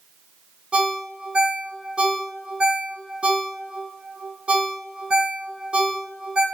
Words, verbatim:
(no speech)